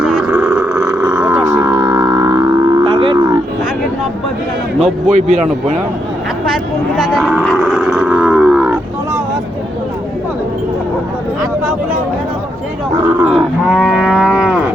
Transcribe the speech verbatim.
নব্বই বিরানব্বই না